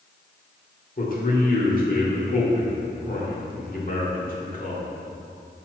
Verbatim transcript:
For three years they had been hoping and praying that the Americans would come.